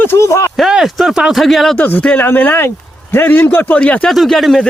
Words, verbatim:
তোর পাও থাকি এলাও তো ধুতে নামে নাই যে ঋণ কোট পড়ি আছে তুই কি মেয়েদের